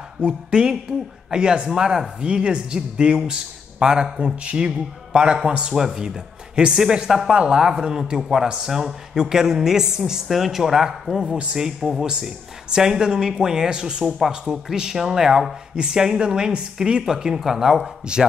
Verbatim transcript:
o tempo e as maravilhas de Deus para contigo, para com a sua vida. Receba esta palavra no teu coração. Eu quero nesse instante orar com você e por você. Se ainda não me conhece, eu sou o pastor Cristiano Leal e se ainda não é inscrito aqui no canal, já